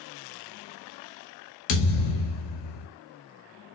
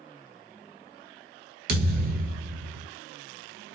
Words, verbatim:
(no speech)